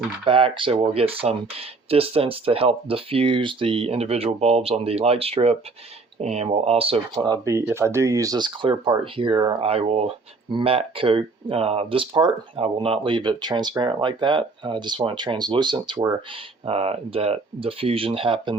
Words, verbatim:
back, so we'll get some distance to help diffuse the individual bulbs on the light strip. And we'll also uh, be, if I do use this clear part here, I will matte coat uh, this part. I will not leave it transparent like that. I just want it translucent to where uh, that diffusion happens